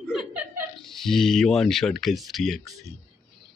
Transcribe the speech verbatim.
One shot guys, three x.